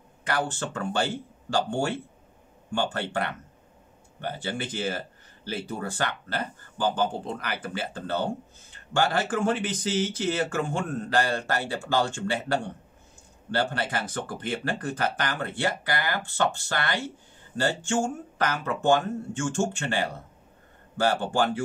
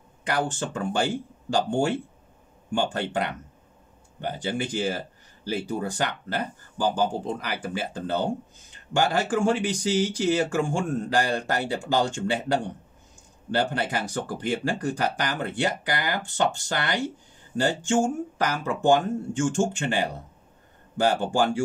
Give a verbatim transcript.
cao sập rầm bấy đọc muối mà phải pram và chẳng đây chia lệ tu sập nè bong bong bong bong ai tầm nẹt tầm nón bạn hãy cầm hôn bê xê chia cầm hôn đại tay để đo chùm nẹt đằng nè phần này càng sọc cục hiệp nó cứ thả tam rồi giá cá sọc sái nó chún tamประปอน YouTube channel vàประปอน